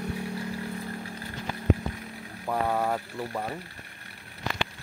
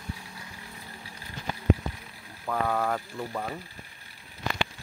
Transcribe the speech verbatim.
empat lubang.